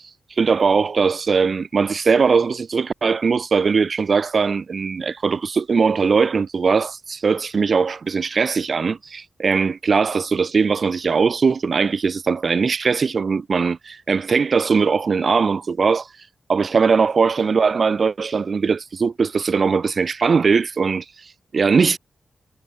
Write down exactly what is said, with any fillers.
Ich finde aber auch, dass ähm, man sich selber da so ein bisschen zurückhalten muss, weil wenn du jetzt schon sagst, da in, in Ecuador bist du immer unter Leuten und sowas, das hört sich für mich auch ein bisschen stressig an. Ähm, klar ist das so das Leben, was man sich ja aussucht und eigentlich ist es dann für einen nicht stressig und man empfängt das so mit offenen Armen und sowas. Aber ich kann mir dann auch vorstellen, wenn du halt mal in Deutschland und wieder zu Besuch bist, dass du dann auch mal ein bisschen entspannen willst und ja nicht